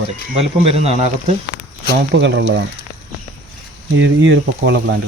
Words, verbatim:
വലുപ്പം വരുന്നതാണ്, അകത്ത് ചുവപ്പ് കളറുള്ളതാണ് ഈ ഈ ഒരു പൊക്കമുള്ള പ്ലാന്റ്.